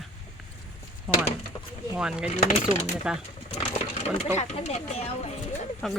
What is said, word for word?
หอนหอนกันอยู่ในสุ่มนี่ค่ะฝนตก